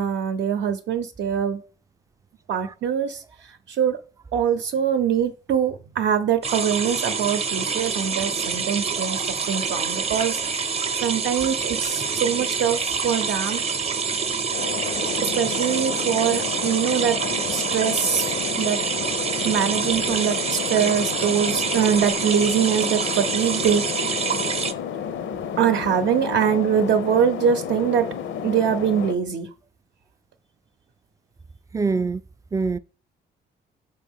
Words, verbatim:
uh, their husbands, their partners should also need to have that awareness about P C S and that sometimes doing something wrong, because sometimes it's so much tough for them, especially for you know that stress, that managing from that stress, those uh, that laziness, that fatigue they are having, and with the world just think that they are being lazy. Hmm. Hmm.